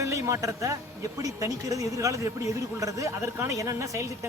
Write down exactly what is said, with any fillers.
மாற்றத்தை எப்படி தணிக்கிறது, எதிர்காலத்தில் எப்படி எதிர்கொள்றது, அதற்கான என்னென்ன செயல் திட்டங்கள்